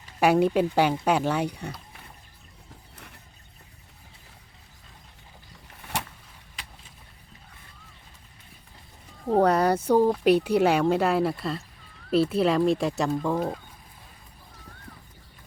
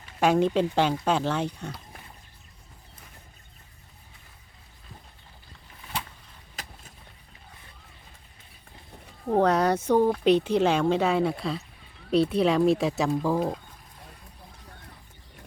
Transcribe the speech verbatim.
แปลงนี้เป็นแปลงแปดไร่ค่ะหัวสู้ปีที่แล้วไม่ได้นะคะปีที่แล้วมีแต่จัมโบ้